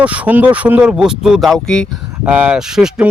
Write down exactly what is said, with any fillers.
সুন্দর সুন্দর বস্তু দাউকি সিস্টেম